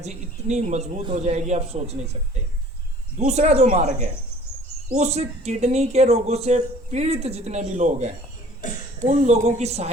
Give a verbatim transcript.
जी इतनी मजबूत हो जाएगी आप सोच नहीं सकते। दूसरा जो मार्ग है, उस किडनी के रोगों से पीड़ित जितने भी लोग हैं उन लोगों की सहायता